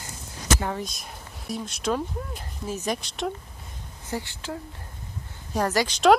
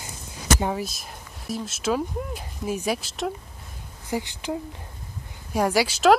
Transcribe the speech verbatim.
glaube ich, sieben Stunden, nee, sechs Stunden, sechs Stunden, ja, sechs Stunden